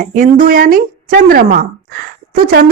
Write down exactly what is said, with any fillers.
इंदु यानी चंद्रमा। तो चंद्र